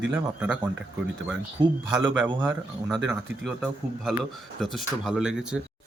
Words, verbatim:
দিলাম, আপনারা কন্ট্যাক্ট করে নিতে পারেন। খুব ভালো ব্যবহার, ওনাদের আতিথেয়তাও খুব ভালো, যথেষ্ট ভালো লেগেছে।